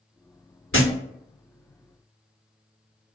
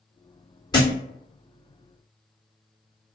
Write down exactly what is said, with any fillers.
(no speech)